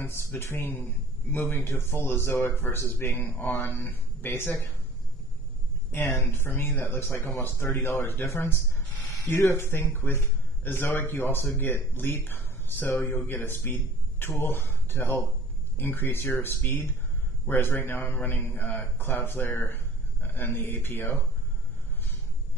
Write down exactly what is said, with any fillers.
between moving to full Azoic versus being on basic, and for me that looks like almost thirty dollars difference. You do have to think with Azoic you also get leap, so you'll get a speed tool to help increase your speed, whereas right now I'm running uh, Cloudflare and the A P O.